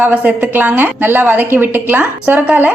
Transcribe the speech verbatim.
சேர்த்துக்கலாங்க. நல்லா வதக்கி விட்டுக்கலாம். சுரக்கால